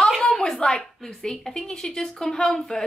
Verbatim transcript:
Our mum was like, Lucy, I think you should just come home first.